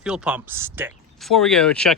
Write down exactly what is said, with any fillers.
fuel pump stick. Before we go check